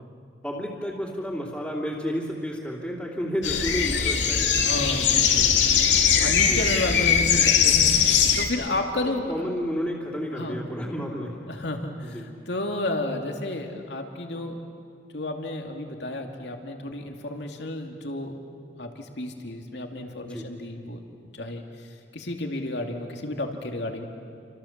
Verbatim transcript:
Public तक बस थोड़ा मसाला, मिर्च यही सब पेश करते हैं ताकि उन्हें देखने में इंटरेस्ट आए। तो फिर आपका जो कॉमन उन्होंने खत्म ही कर दिया हाँ। पूरा मामला। जी। तो अ, जैसे आपकी जो जो आपने अभी बताया कि आपने थोड़ी इन्फॉर्मेशनल जो आपकी स्पीच थी जिसमें आपने जी। इन्फॉर्मेशन दी वो चाहे किसी के भी रिगार्डिंग हो किसी भी टॉपिक के रिगार्डिंग